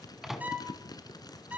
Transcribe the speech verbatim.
(no speech)